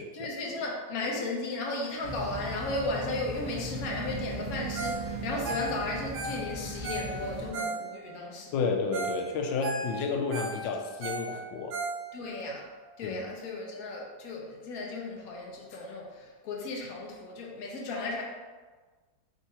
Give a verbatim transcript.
对，所以真的蛮神经。然后一趟搞完，然后又晚上又又没吃饭，然后又点个饭吃，然后洗完澡还是这里十一点多了，就很无语当时。对对对，确实你这个路上比较辛苦。对呀、啊，对呀、啊，所以我真的就现在就很讨厌这种那种国际长途，就每次转来转。